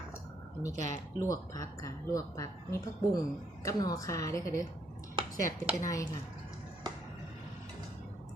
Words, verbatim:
อันนี้ก็ลวกผักค่ะลวกผักมีผักบุ้งกับนอคาด้วยค่ะเด้อแซ่บเป็นกระไนค่ะ